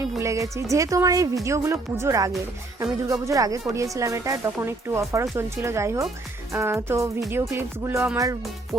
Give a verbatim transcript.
ভুলে গেছি, যেহেতু আমার এই ভিডিওগুলো পুজোর আগের, আমি দুর্গাপুজোর আগে করিয়েছিলাম এটা, তখন একটু অফারও চলছিল। যাই হোক, তো ভিডিও ক্লিপসগুলো আমার